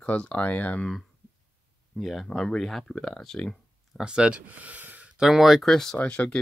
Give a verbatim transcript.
because I am, yeah, I'm really happy with that actually. I said, don't worry Chris, I shall give